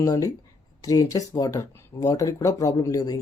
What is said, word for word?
ఉందండి three inches water water కూడా problem లేదు.